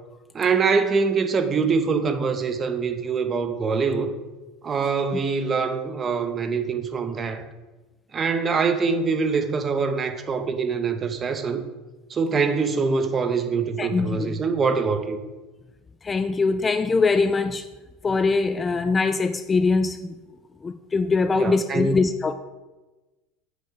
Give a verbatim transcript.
And I think it's a beautiful conversation with you about Bollywood. Uh, we learn uh, many things from that. And I think we will discuss our next topic in another session. So thank you so much for this beautiful Thank you. conversation. What about you? Thank you. Thank you very much for a uh, nice experience to, about Yeah, thank discussing you. this topic.